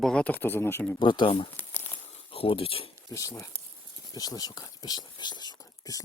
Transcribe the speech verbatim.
Багато хто за нашими братами ходить. Пішли, пішли шукати, пішли, пішли шукати.